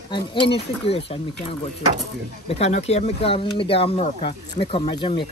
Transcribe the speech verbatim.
And any situation, me can go to it. Because I don't care, me go to America, me come to Jamaica.